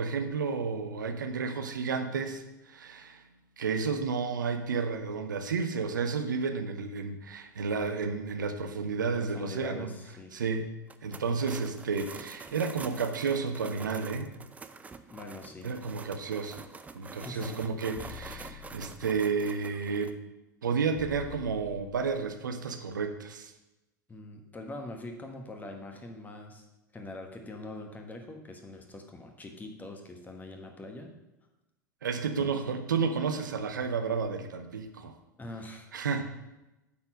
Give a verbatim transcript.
Por ejemplo, hay cangrejos gigantes que esos no hay tierra de donde asirse, o sea, esos viven en, el, en, en, la, en, en las profundidades del océano. Sí. sí, entonces este, era como capcioso tu animal, ¿eh? Bueno, sí. Era como capcioso, capcioso, como que este, podía tener como varias respuestas correctas. Pues bueno, me fui como por la imagen más general que tiene uno de un cangrejo, que son estos como chiquitos que están ahí en la playa. Es que tú no, tú no conoces a la jaiba brava del Tampico. Ah.